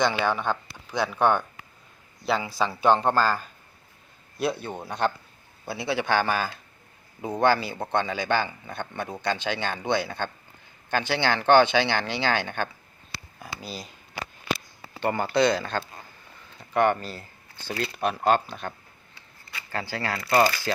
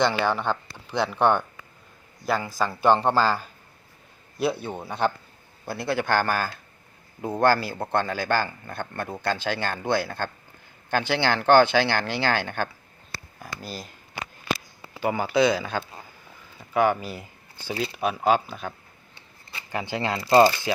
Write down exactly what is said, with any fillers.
เรื่องแล้วนะครับเพื่อนๆก็ยังสั่งจองเข้ามาเยอะอยู่นะครับวันนี้ก็จะพามาดูว่ามีอุปกรณ์อะไรบ้างนะครับมาดูการใช้งานด้วยนะครับการใช้งานก็ใช้งานง่ายๆนะครับมีตัวมอเตอร์นะครับแล้วก็มีสวิตช์ออนออฟนะครับการใช้งานก็เสียบ